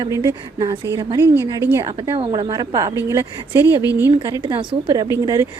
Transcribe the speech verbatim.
அப்படின்ட்டு நான் செய்கிற மாதிரி நீங்கள் நடிங்க அப்போ தான் அவங்கள மறப்பா அப்படிங்கிற. சரி அபி நீனு கரெக்டு தான் சூப்பர் அப்படிங்கிறாரு.